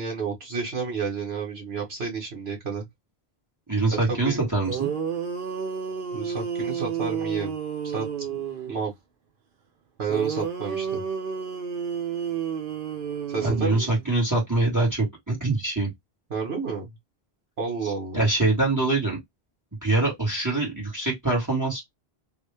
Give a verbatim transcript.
Yani otuz yaşına mı geleceksin abicim? Yapsaydın şimdiye kadar. Yunus Zaten Akgün'ü bir satar mısın? Yunus Akgün'ü satar mıyım? Satmam. Ben onu satmam işte. Sen Ben satar Yunus mısın? Akgün'ü satmaya daha çok şeyim. Harbi mi? Allah Allah. Ya şeyden dolayı diyorum. Bir ara aşırı yüksek performans